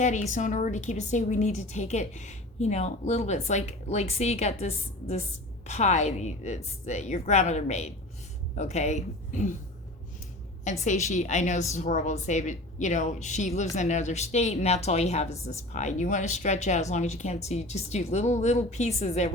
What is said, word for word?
steady. So in order to keep it steady, we need to take it, you know, a little bit. It's like, like say you got this, this pie that's, that your grandmother made, okay? And say she, I know this is horrible to say, but, you know, she lives in another state, and that's all you have is this pie. You want to stretch out as long as you can, so you just do little, little pieces every